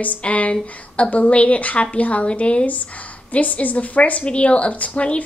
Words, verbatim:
and a belated happy holidays. This is the first video of twenty